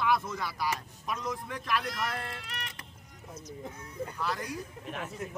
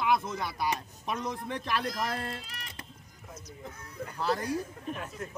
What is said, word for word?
पास हो जाता है। पढ़ लो इसमें क्या लिखा है। खा रही